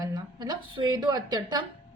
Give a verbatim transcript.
मतलब स्वेदो अत्यर्थम